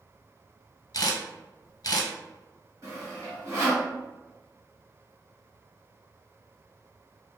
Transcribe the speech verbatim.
(no speech)